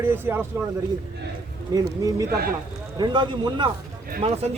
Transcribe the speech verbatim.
చేసి అరెస్ట్ కావడం జరిగింది నేను మీ మీ తరఫున. రెండోది మొన్న మన సంజయ్